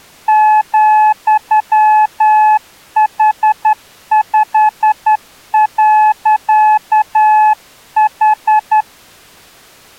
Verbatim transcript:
(no speech)